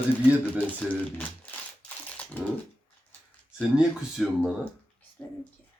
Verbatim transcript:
Cazibeyi de ben seyredeyim. Hı? Sen niye küsüyorsun bana? Küsmedim ki.